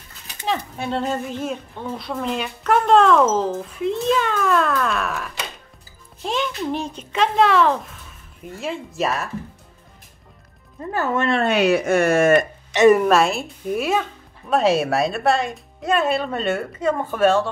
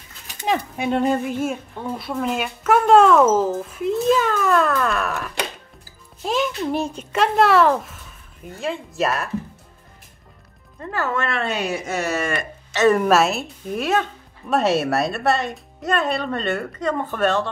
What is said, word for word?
Nou, en dan hebben we hier onze meneer Gandalf. Ja! Hé, meneertje Gandalf. Ja, ja. Nou, en dan heb je uh, mij. Ja, maar heb je mij erbij. Ja, helemaal leuk. Helemaal geweldig.